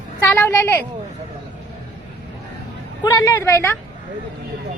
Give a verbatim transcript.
चालवलेले कुणाले आहेत बैला?